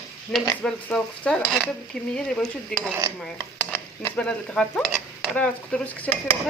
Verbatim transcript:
هنا بالنسبه للبصله والكفته على حسب الكميه اللي بغيتو ديروها معايا. بالنسبه لهاد الكغاطه راه تقدروا تكتفيو